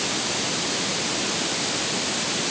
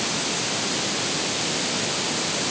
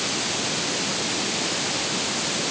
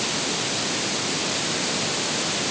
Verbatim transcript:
(no speech)